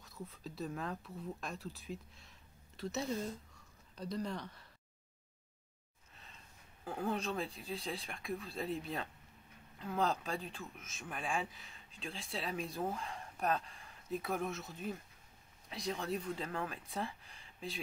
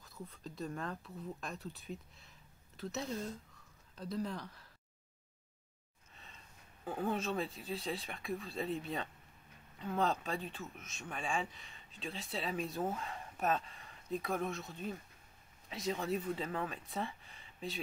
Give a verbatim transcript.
On se retrouve demain pour vous. À tout de suite, tout à l'heure. À demain. Bonjour mes petits, j'espère que vous allez bien. Moi, pas du tout. Je suis malade. J'ai dû rester à la maison. Pas d'école aujourd'hui. J'ai rendez-vous demain au médecin. Mais je vais